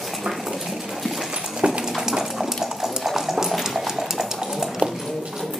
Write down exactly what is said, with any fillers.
(no speech)